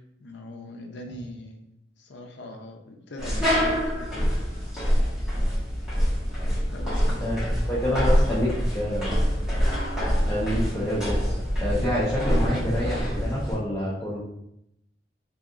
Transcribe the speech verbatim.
ما هو اداني الصراحة طلع انت كده بس خليك خليك في الايربودز. في شكل معين بيريح ودانك ولا كله؟